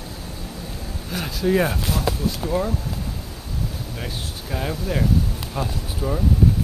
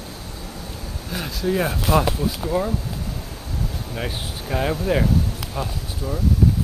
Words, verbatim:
So yeah, possible storm. Nice sky over there. Possible storm.